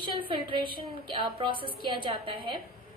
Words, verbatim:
filtration process किया जाता है